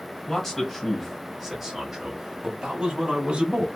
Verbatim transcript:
"What's the truth?" said Sancho, "but that was when I was a boy."